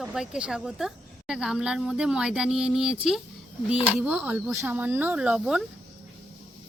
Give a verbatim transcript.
সবাইকে স্বাগত। গামলার মধ্যে ময়দা নিয়ে নিয়েছি, দিয়ে দিব অল্প সামান্য লবণ,